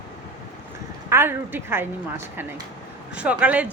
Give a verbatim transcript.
আর রুটি খাইনি মাসখানে। সকালে